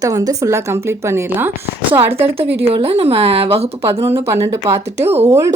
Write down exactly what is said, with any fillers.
வந்து ஃபுல்லாக கம்ப்ளீட் பண்ணிடலாம். ஸோ அடுத்தடுத்த வீடியோவில் நம்ம வகுப்பு பதினொன்று பன்னெண்டு பார்த்துட்டு ஓல்டு